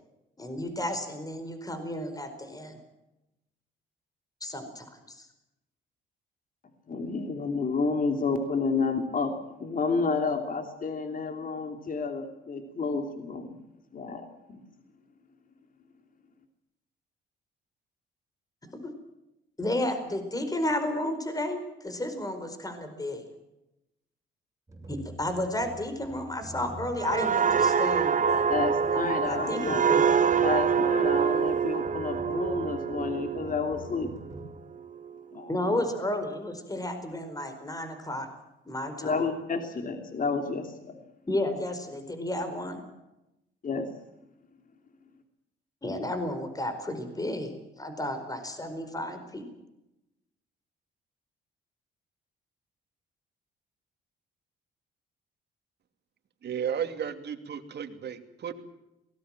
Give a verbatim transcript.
And you that's and then you come here at the end. Sometimes. When the room is open and I'm up, if I'm not up, I stay in that room till they close the room. That's what happens. They have, did Deacon have a room today? Because his room was kind of big. He, I was at Deacon room. I saw early. I didn't get to stay. Last night, I think last night I only if you open up the room this morning because I was asleep. No, it was early. It was. It had to have been like nine o'clock my time. That was yesterday. So that was yesterday. Yeah, yesterday. Did he have one? Yes. Yeah, that room got pretty big. I thought like seventy-five people. Yeah, all you gotta do is put clickbait. Put